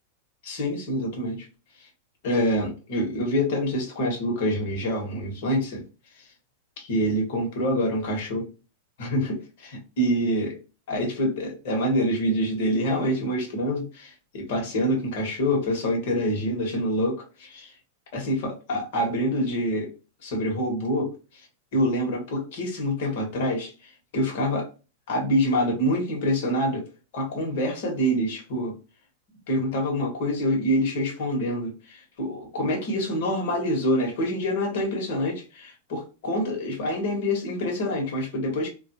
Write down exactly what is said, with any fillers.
Sim, sim, exatamente. É, eu, eu vi até, não sei se tu conhece o Lucas Rangel, um influencer, que ele comprou agora um cachorro. E aí, tipo, é, é maneiro os vídeos dele realmente mostrando e passeando com o cachorro, o pessoal interagindo, achando louco. Assim, fa- a- abrindo de sobre robô, eu lembro há pouquíssimo tempo atrás que eu ficava abismado, muito impressionado com a conversa deles. Tipo, perguntava alguma coisa e, eu- e eles respondendo. Tipo, como é que isso normalizou, né? Tipo, hoje em dia não é tão impressionante por conta, tipo, ainda é impre- impressionante, mas tipo, depois